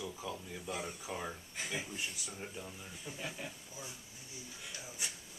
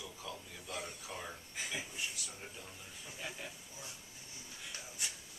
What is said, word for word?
Phil called me about a car. Maybe we should send it down there. Or maybe, uh,